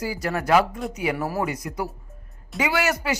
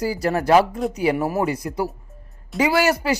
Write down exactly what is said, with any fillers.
ಜನಜಾಗೃತಿಯನ್ನು ಮೂಡಿಸಿತು. DYSP